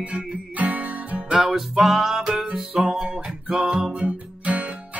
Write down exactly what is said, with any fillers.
Now his father saw him coming,